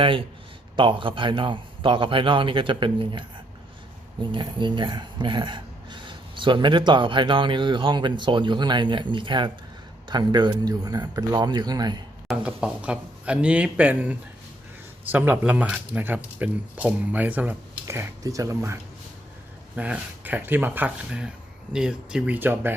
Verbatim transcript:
ได้ต่อกับภายนอกต่อกับภายนอกนี่ก็จะเป็นอย่างเงี้ยอย่างเงี้ยอย่างเงี้ยนะฮะส่วนไม่ได้ต่อกับภายนอกนี่ก็คือห้องเป็นโซนอยู่ข้างในเนี่ยมีแค่ทางเดินอยู่นะเป็นล้อมอยู่ข้างในวางกระเป๋าครับอันนี้เป็นสำหรับละหมาดนะครับเป็นผมไว้สำหรับแขกที่จะละหมาดนะฮะแขกที่มาพักนะฮะนี่ทีวีจอแบน